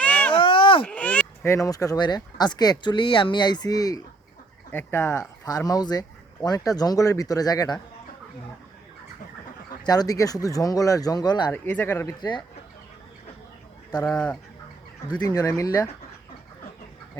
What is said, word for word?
হে নমস্কার সবাই রে। আজকে অ্যাকচুয়ালি আমি আইছি একটা ফার্ম হাউসে, অনেকটা জঙ্গলের ভিতরে জায়গাটা, চারদিকে শুধু জঙ্গল আর জঙ্গল। আর এই জায়গাটার ভিতরে তারা দুই তিনজনে মিললে